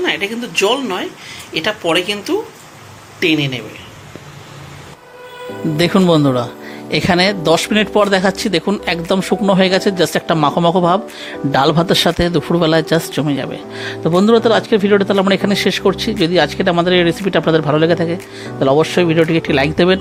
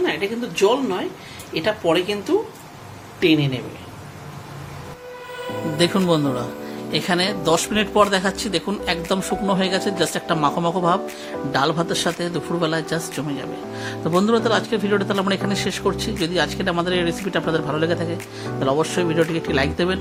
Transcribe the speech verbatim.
না, এটা কিন্তু জল নয়, এটা পরে কিন্তু টেনে নেবে। দেখুন বন্ধুরা, এখানে দশ মিনিট পর দেখাচ্ছি। দেখুন একদম শুকনো হয়ে গেছে, জাস্ট একটা মাখো মাখো ভাব, ডাল ভাতের সাথে দুপুরবেলায় জাস্ট জমে যাবে। তো বন্ধুরা, তাহলে আজকের ভিডিওটা তাহলে আমরা এখানে শেষ করছি। যদি আজকের আমাদের এই রেসিপিটা আপনাদের ভালো লেগে থাকে তাহলে অবশ্যই ভিডিওটিকে একটি লাইক দেবেন।